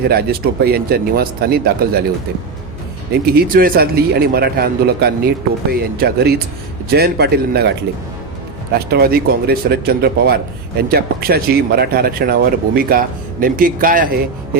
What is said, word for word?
हे राजेश टोपे यांच्या निवासस्थानी दाखल झाले होते. नेमकी हीच वेळ साधली आणि मराठा आंदोलकांनी टोपे यांच्या घरीच जयंत पाटील यांना गाठले. राष्ट्रवादी काँग्रेस शरदचंद्र पवार यांच्या पक्षाची मराठा आरक्षणावर भूमिका नेमकी काय आहे हे